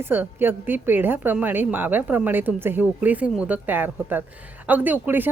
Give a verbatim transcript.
की अगदी पेढ्याप्रमाणे माव्याप्रमाणे तुमचे हे उकडीचे मोदक तयार होतात। अगदी उकडीच्या